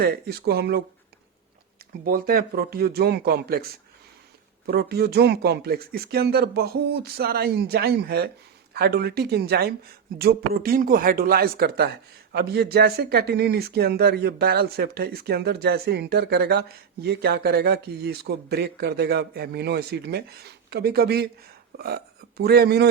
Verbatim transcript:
इसको हम लोग बोलते हैं प्रोटियोजोम कॉम्प्लेक्स। प्रोटियोजोम कॉम्प्लेक्स, इसके अंदर बहुत सारा एंजाइम है, हाइड्रोलिटिक एंजाइम, जो प्रोटीन को हाइड्रोलाइज करता है। अब ये जैसे कैटिनिन इसके अंदर, ये बैरल शेप्ड है, इसके अंदर जैसे इंटर करेगा, ये क्या करेगा कि ये इसको ब्रेक कर देगा एमिनो एसिड में। कभी कभी पूरे एमिनो